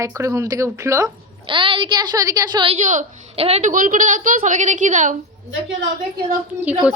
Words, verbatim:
এক করে ঘুম থেকে উঠলো। এদিকে আসো, এদিকে আসো, এই যে এখানে একটু গোল করে দাও তো, সবাইকে দেখিয়ে দাও, দেখিয়ে দাও, দেখিয়ে দাও কি